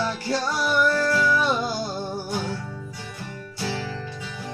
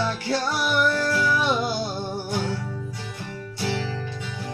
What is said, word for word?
I